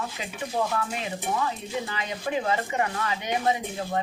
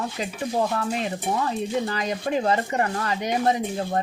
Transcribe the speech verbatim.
கெட்டு போகாமல் இருக்கும். இது நான் எப்படி வறுக்கிறேனோ அதே மாதிரி நீங்கள் வறு